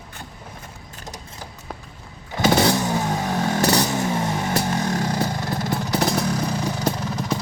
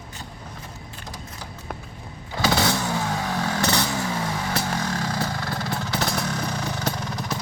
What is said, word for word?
(no speech)